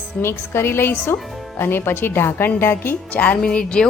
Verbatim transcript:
mix કરી લઈશું અને પછી ઢાંકણ ઢાંકી ચાર મિનિટ જેવું